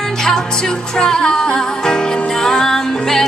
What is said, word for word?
How to cry, and I'm better.